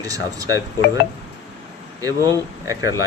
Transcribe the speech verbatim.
subscribe করবেন এবং একটা